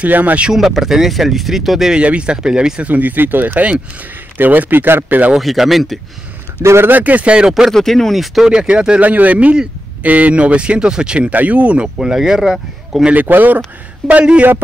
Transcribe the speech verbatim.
se llama Shumba, pertenece al distrito de Bellavista. Bellavista es un distrito de Jaén. Te lo voy a explicar pedagógicamente. De verdad que este aeropuerto tiene una historia que data del año de mil novecientos ochenta y uno, con la guerra con el Ecuador. Valía